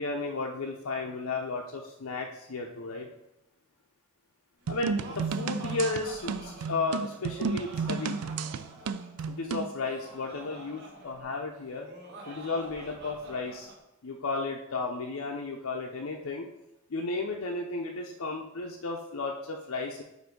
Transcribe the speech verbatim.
Here, I mean, what we'll find, we'll have lots of snacks here too, right? I mean, the food here is, uh, especially it's heavy. It is of rice. Whatever you uh, have it here, it is all made up of rice. You call it uh, biryani, you call it anything. You name it anything. It is compressed of lots of rice.